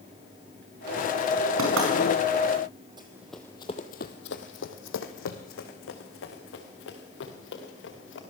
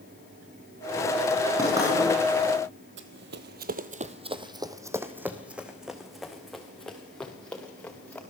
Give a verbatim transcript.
(no speech)